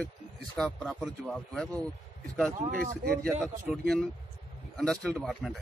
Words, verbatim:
इसका प्रॉपर जवाब जो है वो इसका, क्योंकि इस एरिया का कस्टोडियन इंडस्ट्रियल डिपार्टमेंट है।